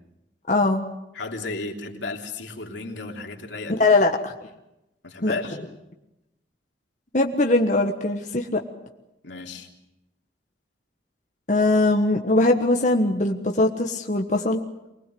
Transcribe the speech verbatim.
اه. حوادق زي ايه؟ بتحبي بقى الفسيخ والرنجة والحاجات الرايقة لا دي؟ لا لا. ما تحبهاش؟ لا، بحب الرنجة ولا الفسيخ لا. ماشي. أم، وبحب مثلا بالبطاطس والبصل.